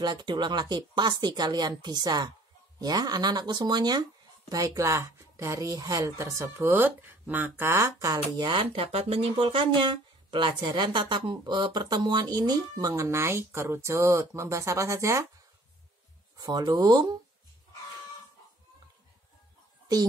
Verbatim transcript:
lagi diulang lagi, pasti kalian bisa. Ya, anak-anakku semuanya. Baiklah, dari hal tersebut maka kalian dapat menyimpulkannya. Pelajaran tatap e, pertemuan ini mengenai kerucut. Membahas apa saja? Volume, tinggi,